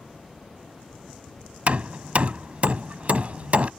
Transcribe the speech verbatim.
(no speech)